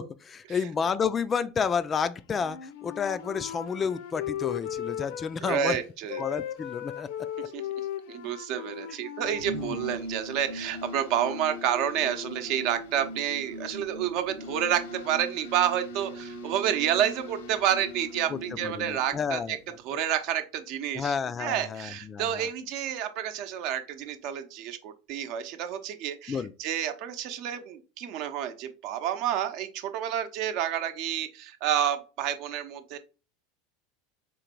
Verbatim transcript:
এই মানবিমানটা বা রাগটা ওটা একবারে সমূলে উৎপাটিত হয়েছিল। যার জন্য আমার রাইট, রাইট। করার ছিল না। বুঝতে পেরেছি। তো এই যে বললেন যে আসলে আপনার বাবা-মার কারণে আসলে সেই রাগটা আপনি আসলে ওইভাবে ধরে রাখতে পারেননি বা হয়তো ওভাবে রিয়ালাইজ ও করতে পারেননি যে আপনি করতে যে মানে পারিনি। রাগটা হ্যাঁ, যে একটা ধরে রাখার একটা জিনিস। হ্যাঁ, হ্যাঁ, হ্যাঁ? হ্যাঁ, তো হ্যাঁ, হ্যাঁ। এই যে আপনার কাছে আসলে আরেকটা জিনিস তাহলে জিজ্ঞেস করতেই হয়। সেটা হচ্ছে গিয়ে বলুন। যে আপনার কাছে আসলে উম কি মনে হয় যে বাবা-মা এই ছোটবেলার যে রাগারাগি আ ভাই-বোনের মধ্যে